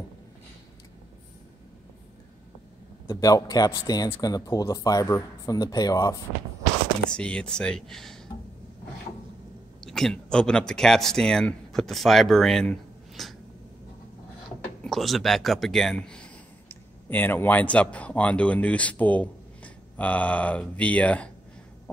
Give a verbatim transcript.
The belt cap stand is going to pull the fiber from the payoff. You can see it's a, you can open up the cap stand, put the fiber in, close it back up again, and it winds up onto a new spool uh, via